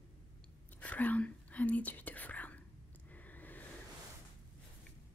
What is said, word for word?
Frown. I need you to frown.